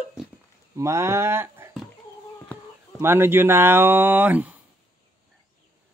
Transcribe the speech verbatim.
Mak, menuju naon?